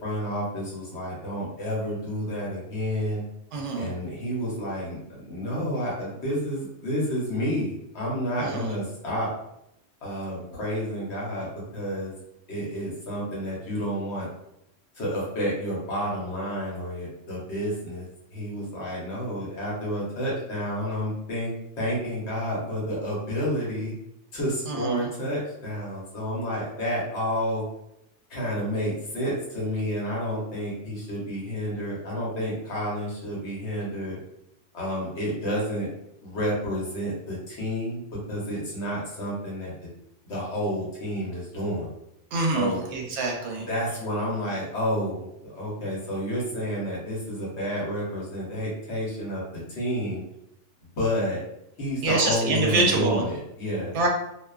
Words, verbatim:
front office was like, "Don't ever do that again." Mhm. And he was like, "N no, I this is this is me. I'm not Mhm. gonna stop, uh, praising God because it is something that you don't want to affect your bottom line or your the business." He was like, "No, after a touchdown, I'm thank thanking God for the ability to score Mhm. touchdowns." So I'm like, that all kinda makes sense to me, and I don't think he should be hindered. I don't think Colin should be hindered. Um, it doesn't represent the team because it's not something that the the whole team is doing. Mhm. So Exactly. that's when I'm like, "Oh, okay, so you're saying that this is a bad representation of the team, but he's Yeah, the it's just the only one doing individual. it." Yeah. Right.